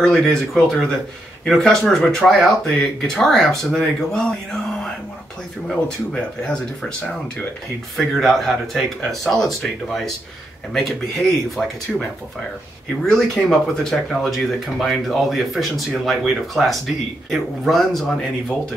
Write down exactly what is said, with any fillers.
early days of Quilter that, you know, customers would try out the guitar amps and then they'd go, well, you know, I want to play through my old tube amp. It has a different sound to it. He'd figured out how to take a solid state device and make it behave like a tube amplifier. He really came up with a technology that combined all the efficiency and lightweight of Class D. It runs on any voltage.